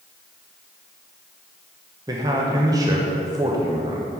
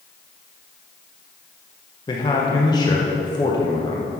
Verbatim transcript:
They had in the ship forty of them.